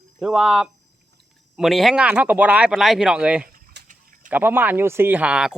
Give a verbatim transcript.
ถือว่ามื้อนี้แห้งงานเท่ากับบ่ร้ายปานไรพี่น้องเอ้ยกับประมาณอยู่สี่ห้า